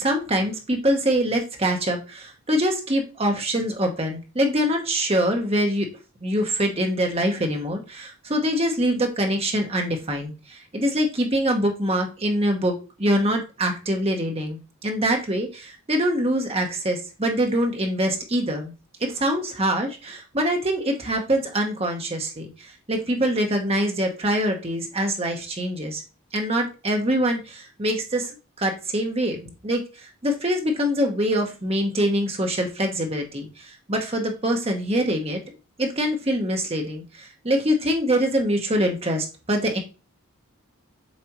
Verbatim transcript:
Sometimes people say let's catch up to just keep options open. Like they're not sure where you you fit in their life anymore. So they just leave the connection undefined. It is like keeping a bookmark in a book you're not actively reading. And that way they don't lose access but they don't invest either. It sounds harsh, but I think it happens unconsciously. Like people recognize their priorities as life changes, and not everyone makes this cut same way. Like the phrase becomes a way of maintaining social flexibility, but for the person hearing it, it can feel misleading. Like you think there is a mutual interest, but the